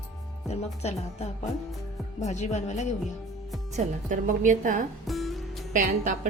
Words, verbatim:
तर मग चला आता आपण भाजी बनवायला घेऊया. चला तर मग मी आता पॅन तापत